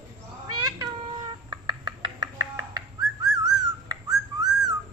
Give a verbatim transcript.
(no speech)